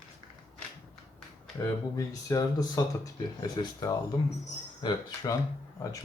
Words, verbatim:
Ee, bu bilgisayarda SATA tipi S S D aldım. Evet, şu an açılıyor.